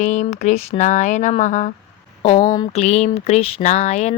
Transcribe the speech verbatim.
क्लीं कृष्णाय नमः। ओम क्लीं कृष्णाय